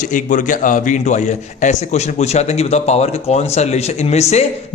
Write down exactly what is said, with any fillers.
एक बोल गया वी इंटू आई है। ऐसे क्वेश्चन पूछे जाते हैं कि बताओ पावर का कौन सा रिलेशन इनमें से